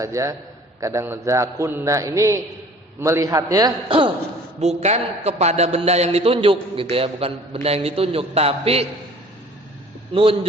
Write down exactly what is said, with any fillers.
saja. Kadang zakunna ini melihatnya bukan kepada benda yang ditunjuk gitu ya, bukan benda yang ditunjuk, tapi nunjuk